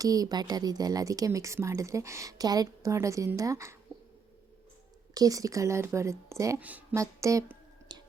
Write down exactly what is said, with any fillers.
ಅಕ್ಕಿ ಬ್ಯಾಟರ್ ಇದೆಯಲ್ಲ ಅದಕ್ಕೆ ಮಿಕ್ಸ್ ಮಾಡಿದ್ರೆ ಕ್ಯಾರೆಟ್ ಮಾಡೋದ್ರಿಂದ ಕೇಸರಿ ಕಲರ್ ಬರುತ್ತೆ. ಮತ್ತು